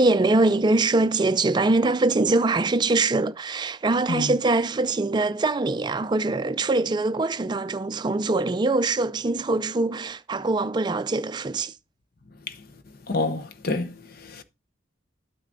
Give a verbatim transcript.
也没有一个说结局吧，因为他父亲最后还是去世了，然后他是嗯在父亲的葬礼啊或者处理这个的过程当中，从左邻右舍拼凑出他过往不了解的父亲。哦，对，